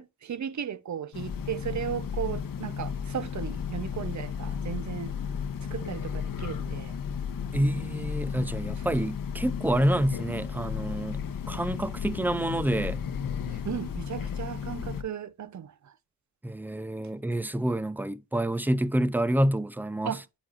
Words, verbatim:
響きでこう弾いて、それをこうなんかソフトに読み込んじゃえば全然作ったりとかできるんで。えー、あ、じゃあやっぱり結構あれなんですね。あの感覚的なもので。うん、めちゃくちゃ感覚だと思います。えー、えーすごいなんかいっぱい教えてくれてありがとうございまあ、す。